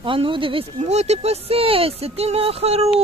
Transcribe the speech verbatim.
А ну дивись, ой, ти пасешся, ти моя хороша.